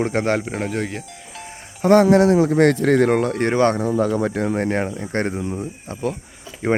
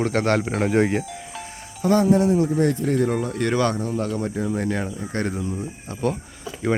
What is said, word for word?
കൊടുക്കാൻ താല്പര്യമാണോ ചോദിക്കുക. അപ്പോൾ അങ്ങനെ നിങ്ങൾക്ക് മികച്ച രീതിയിലുള്ള ഈ ഒരു വാഹനം ഉണ്ടാക്കാൻ പറ്റുമെന്ന് തന്നെയാണ് ഞാൻ കരുതുന്നത്. അപ്പോൾ